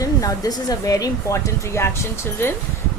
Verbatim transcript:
Now this is a very important reaction, children.